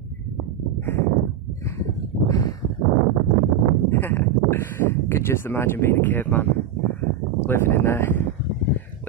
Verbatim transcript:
Could just imagine being a caveman, living in there,